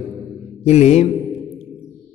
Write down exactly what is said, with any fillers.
ಇಲ್ಲಿ